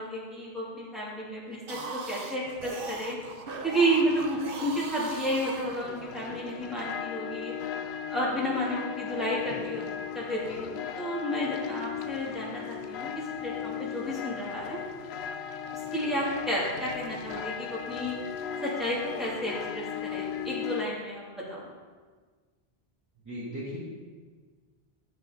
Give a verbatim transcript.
कि वो अपनी फैमिली में अपने सच को कैसे एक्सप्रेस करें, क्योंकि मतलब उनके साथ भी यही होता होगा, उनकी फैमिली नहीं मानती होगी और बिना माने उनकी धुलाई करती हो कर देती होगी। तो मैं ज आपसे जानना चाहती हूँ इस प्लेटफ़ॉर्म पे जो भी सुन रहा है, उसके लिए आप क्या क्या कहना चाहोगे कि वो अपनी सच्चाई को कैसे एक्सप्रेस करे? एक दो लाइन में आप बताओ। जी, देखिए